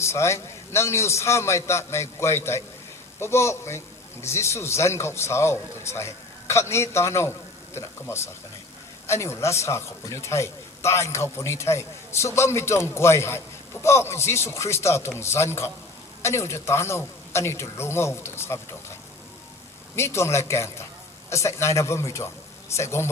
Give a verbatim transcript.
sai nang new sa mai ta mai kwai tai bobo mai jisu zan khop sao to sai khat ni ta no tana kama sa ka nei ani la sa khop ni thai ta in khop ni thai subam mi tong kwai hai bobo jisu krista tong zan khop ani u ta no ani to longo to sa bi tong thai mi tong la kan ta asai nai na bo mi tong sai gong